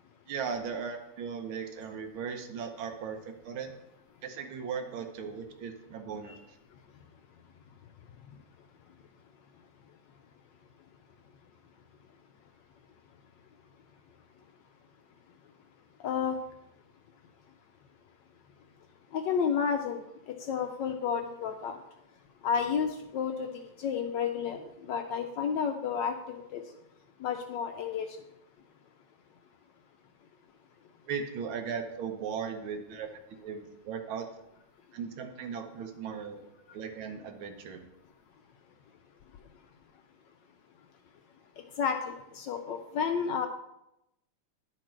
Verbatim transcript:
Yeah, there are few lakes and rivers that are perfect for it. It's a good workout too, which is a bonus. Uh, I can imagine it's a full body workout. I used to go to the gym regularly, but I find outdoor activities much more engaging. Me too, I get so bored with the repetitive workouts and something that feels more like an adventure. Exactly. So when uh,